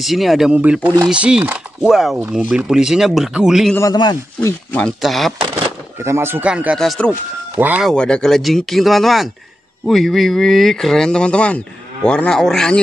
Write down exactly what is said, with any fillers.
Di sini ada mobil polisi. Wow, mobil polisinya berguling teman-teman. Wih, mantap. Kita masukkan ke atas truk. Wow, ada kalajengking teman-teman. Wih, wih, wih, keren teman-teman. Warna oranye.